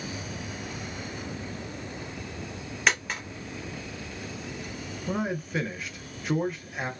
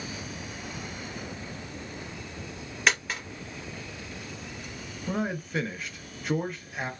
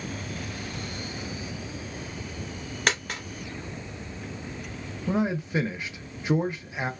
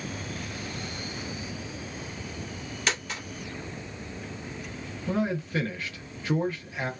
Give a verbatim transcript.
When I had finished, George